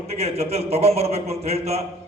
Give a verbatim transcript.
ಜೊತೆಗೆ ಜೊತೆಲಿ ತಗೊಂಡ್ಬರ್ಬೇಕು ಅಂತ ಹೇಳ್ತಾ